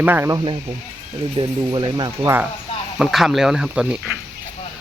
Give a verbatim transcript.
มากเนาะนะครับผมไม่ได้เดินดูอะไรมากเพราะว่ามันค่ำแล้วนะครับตอนนี้